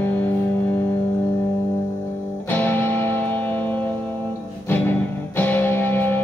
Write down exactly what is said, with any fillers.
(no speech)